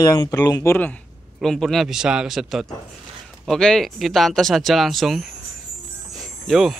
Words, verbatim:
yang berlumpur, lumpurnya bisa kesedot. Oke, kita atas saja langsung. Yuk.